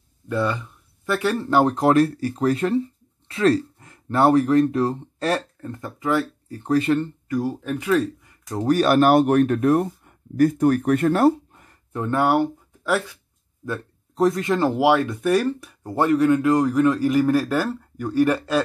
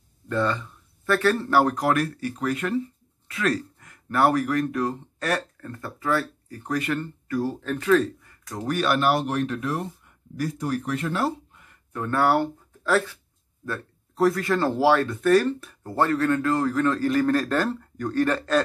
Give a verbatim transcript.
the second. Now we call it equation three. Now we're going to add and subtract equation two and three. So we are now going to do these two equations now. So now x, the coefficient of y is the same. So what you're going to do, you're going to eliminate them. You either add